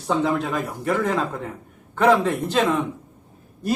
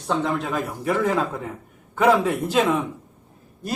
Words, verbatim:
상담을 제가 연결을 해놨거든요. 그런데 이제는 이